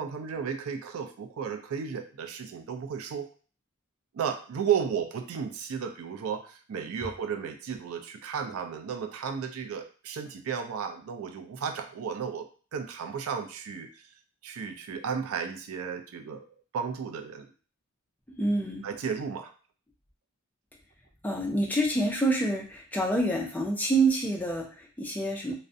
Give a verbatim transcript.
他们认为可以克服或者可以忍的事情都不会说。那如果我不定期的，比如说每月或者每季度的去看他们，那么他们的这个身体变化，那我就无法掌握，那我更谈不上去去去安排一些这个帮助的人嗯。来介入嘛。呃，你之前说是找了远房亲戚的一些什么